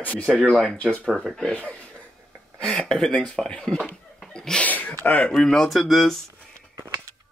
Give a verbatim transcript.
You said your line just perfect, babe. Everything's fine. Alright, we melted this.